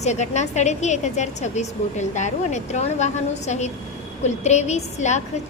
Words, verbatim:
જે ઘટના સ્થળેથી એક હજાર છવ્વીસ બોટલ દારૂ અને ત્રણ વાહનો સહિત કુલ ત્રેવીસ લાખ